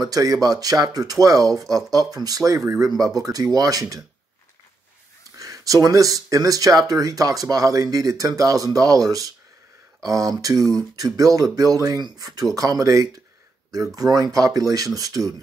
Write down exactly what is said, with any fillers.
I'll tell you about chapter twelve of Up From Slavery, written by Booker T. Washington. So in this in this chapter, he talks about how they needed ten thousand dollars um, to to build a building to accommodate their growing population of students.